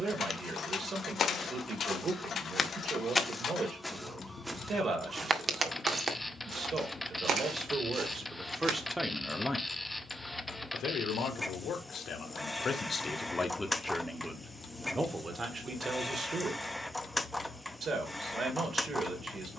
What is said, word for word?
There, my dear, there's something absolutely provoking in your future wealth of knowledge of the world. Stella, she said suddenly, stopped at a loss for words for the first time in her life. A very remarkable work, Stella, in the present state of light literature in England. A novel that actually tells a story. Besides, I am not sure that she is